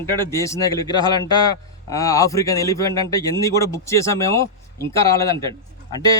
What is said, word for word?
అంటాడు దేశ నాయకుల విగ్రహాలంట, ఆఫ్రికన్ ఎలిఫెంట్ అంటే ఇవన్నీ కూడా బుక్ చేసాం మేము, ఇంకా రాలేదంటాడు. అంటే